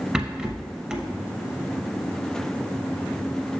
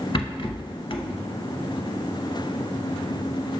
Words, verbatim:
(no speech)